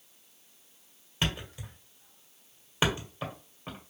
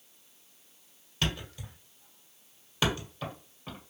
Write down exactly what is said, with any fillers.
(no speech)